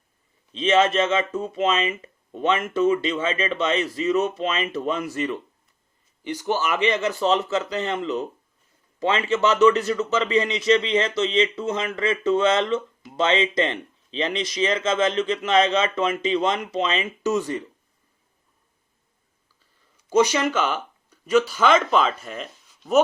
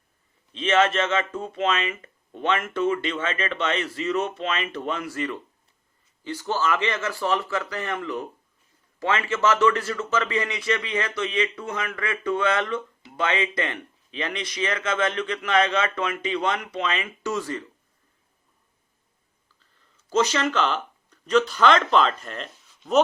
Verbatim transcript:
ये आ जाएगा two point one two divided by zero point one zero. इसको आगे अगर सॉल्व करते हैं हम लोग, पॉइंट के बाद दो डिजिट ऊपर भी है नीचे भी है, तो ये two hundred twelve by ten, यानी शेयर का वैल्यू कितना आएगा twenty one point two zero. Question का जो थर्ड पार्ट है वो